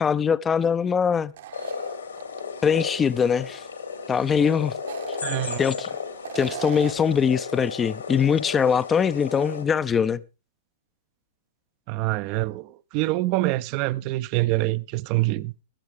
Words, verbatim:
mercado já tá dando uma preenchida, né? Tá meio. É, Tempo, tempos estão meio sombrios por aqui. E muitos charlatões, então já viu, né? ah, é. Virou um comércio, né? Muita gente vendendo aí, questão de